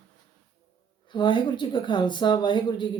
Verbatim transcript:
ਵਾਹਿਗੁਰੂ ਜੀ ਕਾ ਖਾਲਸਾ ਵਾਹਿਗੁਰੂ ਜੀ ਕੀ